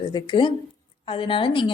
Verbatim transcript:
இதுக்கு. அதனால நீங்கள்